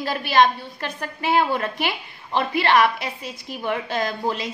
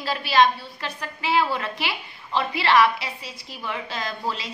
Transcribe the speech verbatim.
finger भी आप use कर सकते हैं, वो रखें और फिर आप एस एच की वर्ड बोलें